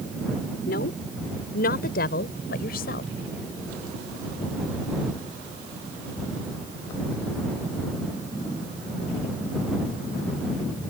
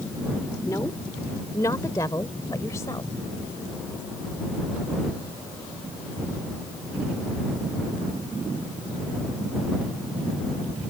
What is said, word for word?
No, not the devil, but yourself.